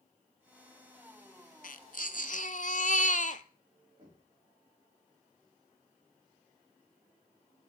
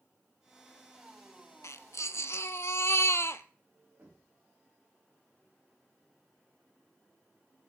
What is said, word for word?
(no speech)